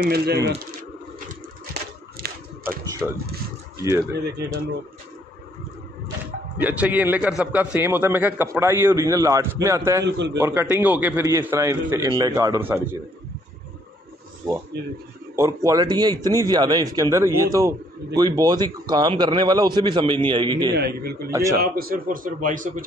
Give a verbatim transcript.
मिल जाएगा। अच्छा ये देखिए डन रोप। अच्छा ये इनले का सबका सेम होता है? मैं क्या कपड़ा ये ओरिजिनल आर्ट्स में आता है बिल्कुल, बिल्कुल। और कटिंग होके फिर ये इस तरह इनले कार्ड और सारी चीजें। वाह, और क्वालिटियाँ इतनी ज़्यादा है इसके अंदर, ये तो कोई बहुत ही काम करने वाला उसे भी समझ नहीं आएगी। नहीं आएगी बिल्कुल। अच्छा। ये आपको सिर्फ और सिर्फ बाईस सौ